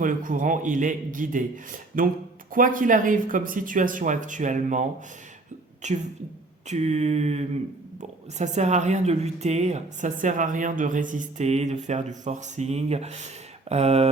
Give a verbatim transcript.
le courant, il est guidé. Donc, quoi qu'il arrive comme situation actuellement, tu, tu, bon, ça sert à rien de lutter, ça sert à rien de résister, de faire du forcing. Euh,